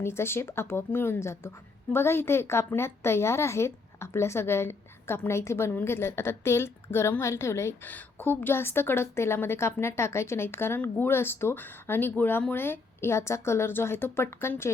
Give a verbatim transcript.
नीचा शेप आपोआप मिळून जातो. बघा इथे कापण्या तयार आहेत. आपल्या सगळ्या कापण्या इथे बनवून घेतल्यात. आता तेल गरम व्हायला ठेवलं आहे. खूप जास्त कडक तेलामध्ये कापण्या टाकायच्या नाहीत कारण गूळ असतो आणि गुळामुळे याचा कलर जो आहे तो पटकन चेंज